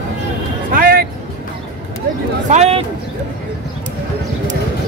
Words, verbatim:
Said! Said!